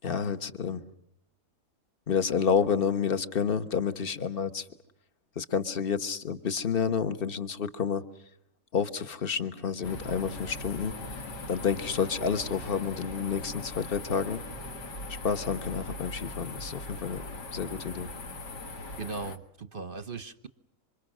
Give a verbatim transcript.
ja, halt, ähm, mir das erlaube, ne, mir das gönne, damit ich einmal jetzt das Ganze jetzt ein bisschen lerne und wenn ich dann zurückkomme, aufzufrischen quasi mit einmal fünf Stunden. Dann denke ich, sollte ich alles drauf haben und in den nächsten zwei drei Tagen Spaß haben können einfach beim Skifahren. Das ist auf jeden Fall 'ne sehr gute Idee. Genau, super. Also, ich